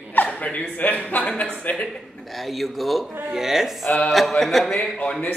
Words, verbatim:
as a producer on the set. There you go. Yes. Uh, one of my honest